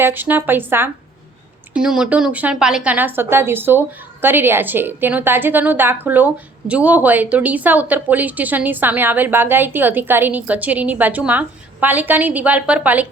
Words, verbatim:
ટેક્સના પૈસાનું મોટું નુકસાન પાલિકાના સત્તાધીશો કરી રહ્યા છે. તેનો તાજેતરનો દાખલો જુઓ હોય તો ડીસા ઉત્તર પોલીસ સ્ટેશનની સામે આવેલ બાગાયતી અધિકારીની કચેરીની બાજુમાં પાલિકાની દિવાલ પર પાલિકા